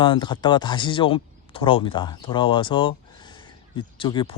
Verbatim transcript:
갔다가 다시 조금 돌아옵니다. 돌아와서 이쪽에